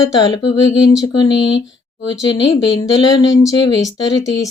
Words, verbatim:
తలుపు బిగించుకుని కూర్చుని బిందెలో నుంచి విస్తరి తీసి